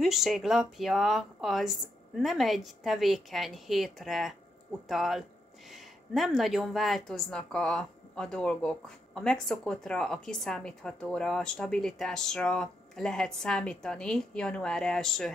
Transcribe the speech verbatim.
hűség lapja az nem egy tevékeny hétre utal. Nem nagyon változnak a, a dolgok. A megszokottra, a kiszámíthatóra, a stabilitásra lehet számítani január első